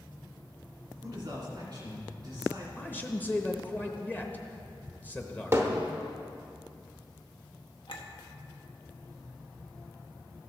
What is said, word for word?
Murtazah's action decide. I shouldn't say that quite yet, said the doctor.